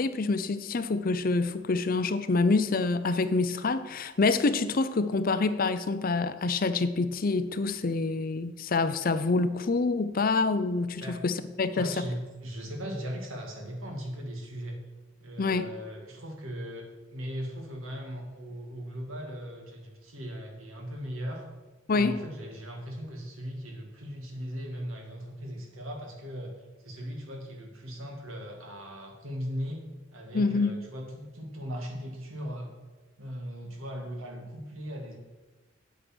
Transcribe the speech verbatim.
Et puis je me suis dit, tiens, faut que je, faut que je, un jour je m'amuse euh, avec Mistral. Mais est-ce que tu trouves que comparé par exemple à, à ChatGPT et tout, c'est, ça, ça vaut le coup ou pas? Ou tu trouves Ben, que ça peut être à moi, ça? je, je sais pas, je dirais que ça, ça dépend un petit peu des sujets. Ouais, Euh, je trouve que, mais je trouve que quand même, au, au global, euh, ChatGPT est, est un peu meilleur. Mais en fait, oui, j'ai j'ai l'impression que c'est celui qui est le plus utilisé, même dans les entreprises, et cetera. Parce que euh, c'est celui, tu vois, qui est le plus simple euh, à combiner avec, euh, tu mhm, vois, tout- toute ton architecture, euh, euh, tu vois, à le, à le coupler à des